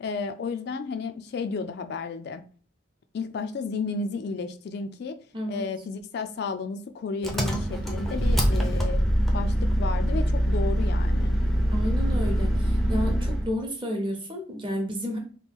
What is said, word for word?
E, o yüzden hani şey diyordu haberde de. İlk başta zihninizi iyileştirin ki evet. e, fiziksel sağlığınızı koruyabilme şeklinde bir e, başlık vardı ve çok doğru yani. Aynen öyle. Ya çok doğru söylüyorsun. Yani bizim